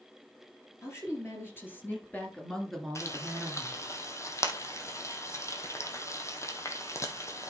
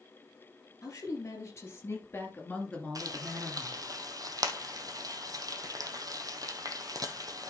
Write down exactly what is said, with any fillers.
How should he manage to sneak back among them all at the manor house?